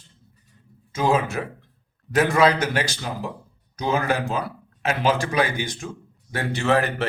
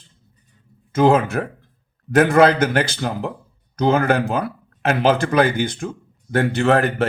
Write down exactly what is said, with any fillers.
two hundred. Then write the next number, two hundred one, and multiply these two. Then divide it by